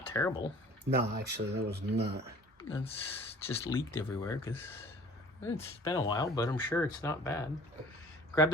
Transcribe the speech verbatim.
terrible. No, actually, that was not. It's just leaked everywhere because it's been a while, but I'm sure it's not bad.